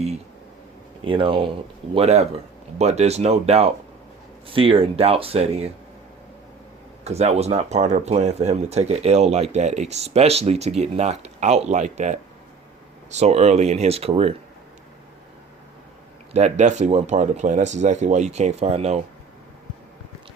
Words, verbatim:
you know, whatever. But there's no doubt fear and doubt set in, because that was not part of the plan for him to take an L like that, especially to get knocked out like that so early in his career. That definitely wasn't part of the plan. That's exactly why you can't find no